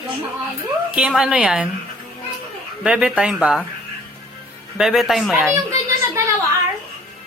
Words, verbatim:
Kim, ano yan? Bebe time ba? Bebe time mo yan? Ano yung ganyan na dalawa, R?